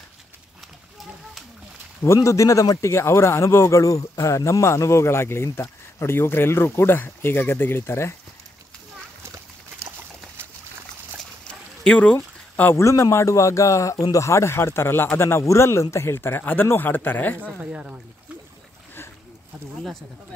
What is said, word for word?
ಒಂದು ದಿನದ ಮಟ್ಟಿಗೆ ಅವರ ಅನುಭವಗಳು ನಮ್ಮ ಅನುಭವಗಳಾಗಲಿ ಅಂತ ನೋಡಿ. ಯುವಕರೆಲ್ಲರೂ ಕೂಡ ಈಗ ಗದ್ದೆಗಿಳಿತಾರೆ. ಇವರು ಉಳುಮೆ ಮಾಡುವಾಗ ಒಂದು ಹಾಡು ಹಾಡ್ತಾರಲ್ಲ, ಅದನ್ನು ಉರಲ್ ಅಂತ ಹೇಳ್ತಾರೆ, ಅದನ್ನು ಹಾಡ್ತಾರೆ.